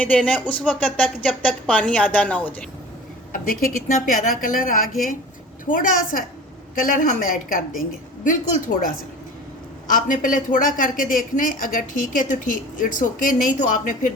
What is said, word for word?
देना है उस वक्त तक जब तक पानी आधा ना हो जाए। अब देखिए कितना प्यारा कलर आ गया। थोड़ा सा कलर हम ऐड कर देंगे, बिल्कुल थोड़ा सा। आपने पहले थोड़ा करके देखना है, अगर ठीक है तो ठीक, इट्स ओके, नहीं तो आपने फिर